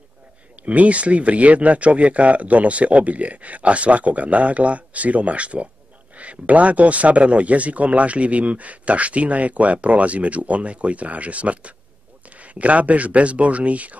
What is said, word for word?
Misli vrijedna čovjeka donose obilje, a svakoga nagla siromaštvo. Blago sabrano jezikom lažljivim taština je koja prolazi među one koji traže smrt. Grabež bezbožnih